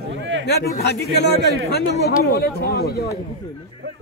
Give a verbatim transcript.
मैं तू ठाकी केला का इरफान ने मोकलो